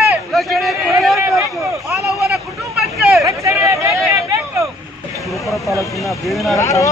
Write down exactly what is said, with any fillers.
ಮಾನವನ ಕುಟುಂಬಕ್ಕೆ ರಕ್ಷಣೆ ಬೇಕೇ ಬೇಕು. ಸುರಪುರ ತಾಲೂಕಿನ ಬೇವಿನ